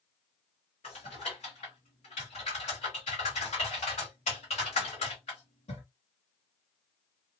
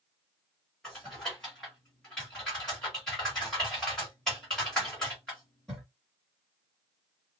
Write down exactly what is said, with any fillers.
(no speech)